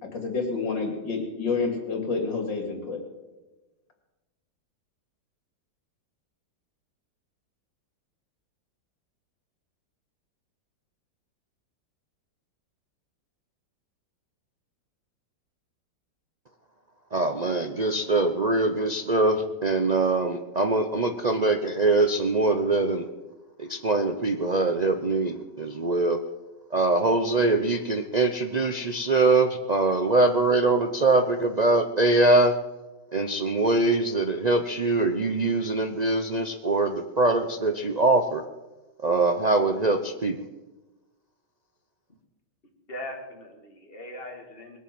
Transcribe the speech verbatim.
'Cause I definitely wanna get your inp input and Jose's input. Oh man, good stuff, real good stuff. And um, I'm gonna I'm gonna come back and add some more to that and explain to people how it helped me as well. Uh, Jose, if you can introduce yourself, uh, elaborate on the topic about A I and some ways that it helps you or you use it in business or the products that you offer, uh, how it helps people. Definitely. A I is an